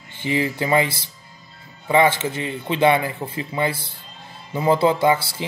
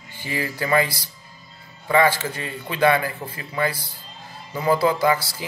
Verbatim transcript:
que tem mais prática de cuidar, né? Que eu fico mais no mototáxi que